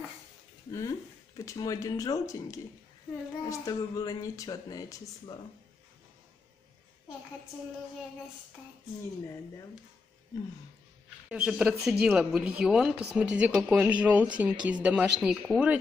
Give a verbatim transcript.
М? Почему один желтенький? Да. А чтобы было нечетное число. Я хочу не достать. Не надо. Я уже процедила бульон. Посмотрите, какой он желтенький, из домашней курочки.